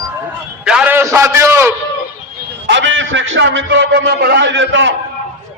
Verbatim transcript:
प्यारे साथियों, अभी शिक्षा मित्रों को मैं बधाई देता हूं।